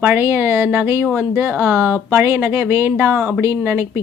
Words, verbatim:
பழைய நகையும் வந்து பழைய நகை வேண்டாம் அப்படின்னு நினைப்பீங்க.